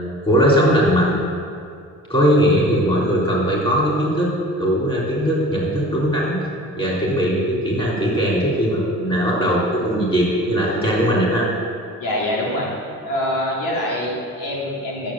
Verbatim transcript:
Ủa là sống lành mạnh có ý nghĩa thì mỗi người cần phải có cái kiến thức đủ ra kiến thức, nhận thức đúng đắn và chuẩn bị những cái kỹ năng kỹ càng trước khi mà mình à, bắt đầu cái công việc như là anh trai của mình đó ha. Dạ dạ đúng rồi. Ờ, với lại em em nghĩ